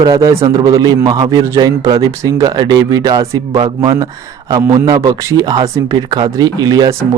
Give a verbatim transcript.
ಈ ಸಂದರ್ಭದಲ್ಲಿ ಮಹಾವೀರ್ ಜೈನ್, ಪ್ರದೀಪ್ ಸಿಂಗ್, ಡೇವಿಡ್, ಆಸಿಫ್ ಬಾಗ್ಮನ್, ಮುನ್ನಾ ಬಕ್ಷಿ, ಹಾಸಿಂ ಪೀರ್ ಖಾದ್ರಿ, ಇಲಿಯಾಸ್